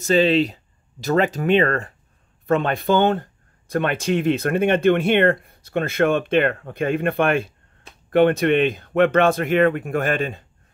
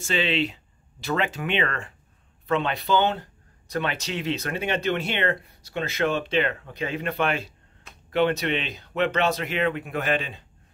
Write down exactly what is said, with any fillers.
It's a direct mirror from my phone to my T V. So anything I do in here is going to show up there. Okay, even if I go into a web browser here, we can go ahead and